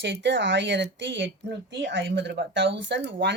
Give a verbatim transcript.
சேர்த்து ஆயிரத்தி எட்நூத்தி ஐம்பது ரூபாய் தௌசண்ட் ஒன்